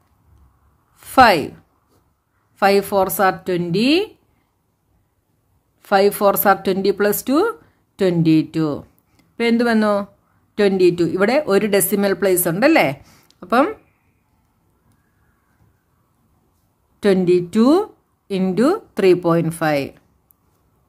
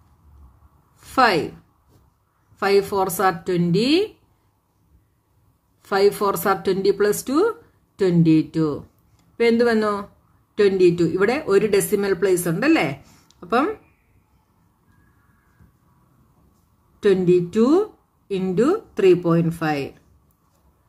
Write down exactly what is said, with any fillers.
five. five fours are twenty. five fours are twenty plus two, twenty-two. അപ്പോൾ എന്ത് വന്നു? twenty-two. ഇവിടെ ഒരു ഡെസിമൽ പ്ലേസ് ഉണ്ടല്ലേ? അപ്പം twenty-two into three point five.